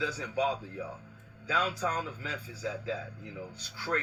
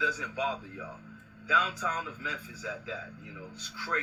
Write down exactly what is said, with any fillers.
doesn't bother y'all. Downtown of Memphis at that, you know, it's crazy.